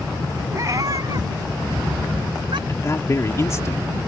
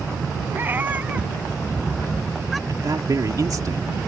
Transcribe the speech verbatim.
That very instant